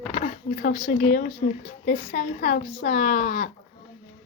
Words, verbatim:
Bu tavşanı görüyor musun? Desem tavşan.